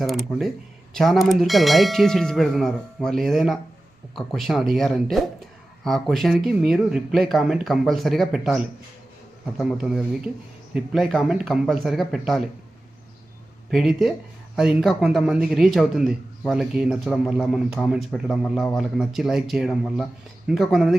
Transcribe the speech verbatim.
అనుకోండి, చాలామంది ఊరికే లైక్ చేసి విడిచిపెడుతున్నారు. వాళ్ళు ఏదైనా ఒక క్వశ్చన్ అడిగారంటే ఆ క్వశ్చన్కి మీరు రిప్లై కామెంట్ కంపల్సరీగా పెట్టాలి. అర్థమవుతుంది కదా మీకు? రిప్లై కామెంట్ కంపల్సరీగా పెట్టాలి. పెడితే అది ఇంకా కొంతమందికి రీచ్ అవుతుంది. వాళ్ళకి నచ్చడం వల్ల, మనం కామెంట్స్ పెట్టడం వల్ల, వాళ్ళకి నచ్చి లైక్ చేయడం వల్ల ఇంకా కొంతమంది